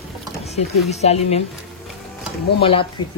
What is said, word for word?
C'est prévu ça lui-même. Bon, la pute